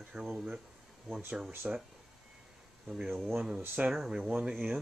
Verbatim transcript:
Here a little bit. One server set. There'll be a one in the center, there'll be one in the end.